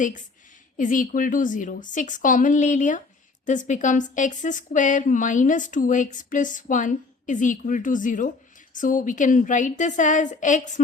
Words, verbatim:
Six is equal to zero. Six common ले लिया, this becomes x square minus two x plus one is equal to zero. So we can write this as x